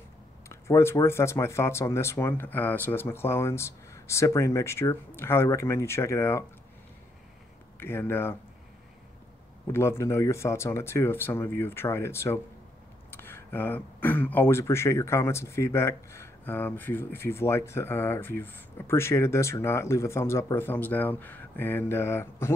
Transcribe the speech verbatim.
For what it's worth, that's my thoughts on this one. Uh, so that's McClelland's Cyprian mixture. I highly recommend you check it out. And uh, would love to know your thoughts on it too if some of you have tried it. So uh, always appreciate your comments and feedback. Um, if, you've, if you've liked, uh, if you've appreciated this or not, leave a thumbs up or a thumbs down. And uh,